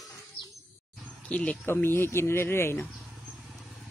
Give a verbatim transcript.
ขี้เหล็กก็มีให้กินเรื่อยๆเนาะ